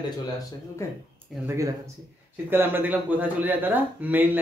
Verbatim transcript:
চলে আসছে। ওকে, এখান থেকে দেখাচ্ছি। শীতকালে আমরা দেখলাম কোথায় চলে যায় তারা, মেইন